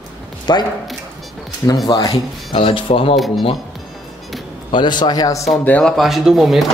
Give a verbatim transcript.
Vai? Não vai falar de forma alguma. Olha só a reação dela a partir do momento